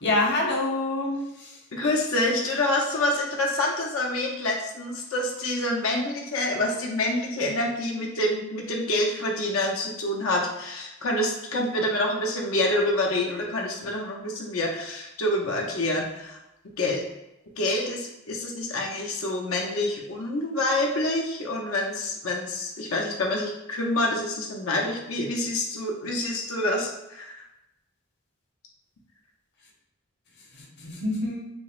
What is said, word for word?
Ja, hallo. Grüß dich. Du, du hast so was Interessantes erwähnt letztens, dass diese männliche was die männliche Energie mit dem mit dem Geldverdienen zu tun hat. Könntest könnten wir da noch 'n bisschen mehr darüber reden oder könntest du mir noch 'n bisschen mehr darüber erklären? Geld Geld ist ist es nicht eigentlich so männlich und weiblich? Und wenn's wenn's ich weiß nicht, wenn man sich kümmert, ist es nicht dann weiblich? Wie wie siehst du wie siehst du das?